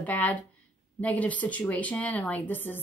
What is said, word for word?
bad negative situation and like this is